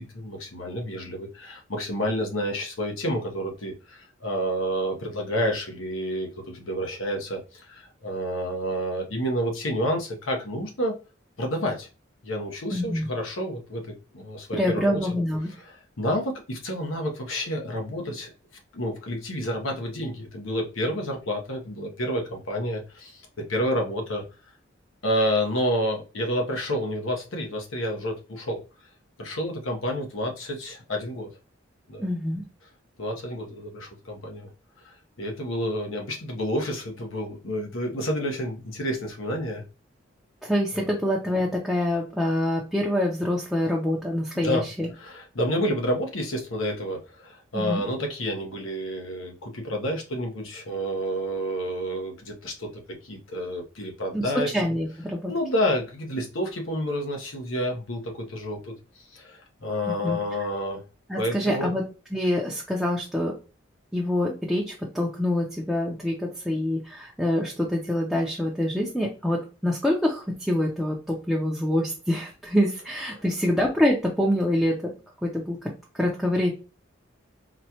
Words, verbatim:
И ты максимально вежливый, максимально знающий свою тему, которую ты, а, предлагаешь или кто-то к тебе обращается. А, именно вот все нюансы, как нужно продавать. Я научился очень Мгм. хорошо вот в этой, э, своей первой Приобрел работе. опыт, да. Навык и в целом навык вообще работать в, ну, в коллективе и зарабатывать деньги. Это была первая зарплата, это была первая компания, это первая работа. А, но я туда пришел не в двадцать три, в двадцать три я уже оттуда ушел. Пришел в эту компанию в двадцать один год. Да, Мгм. двадцать один год я туда пришел в эту компанию. И это было необычно, это был офис, это был, ну, это на самом деле очень интересные воспоминания. То есть это была твоя такая, а, первая взрослая работа, Да, настоящая? да, у меня были подработки, естественно, до этого, а, Мгм. но такие они были: купи-продай что-нибудь, а, где-то что-то, какие-то Ну, перепродай, что-то. случайные Ну подработки. да, какие-то листовки, помню, разносил я, был такой тоже опыт. Мгм. А, А скажи, а поэтому вот ты сказал, что его речь подтолкнула тебя двигаться и, э, что-то делать дальше в этой жизни. А вот насколько хватило этого топлива злости? То есть ты всегда про это помнил или это какой-то был крат кратковре